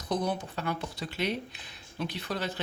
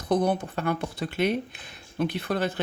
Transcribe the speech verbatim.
trop grand pour faire un porte-clés. Donc il faut le rétrécir.